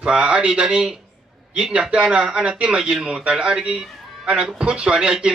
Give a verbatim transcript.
فأريدني جيت نحكي أنا أنا تيم يلمو تل أرجي أنا كنت شواني أجين